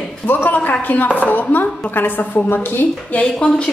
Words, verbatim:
Vou colocar aqui numa forma, vou colocar nessa forma aqui, e aí quando tiver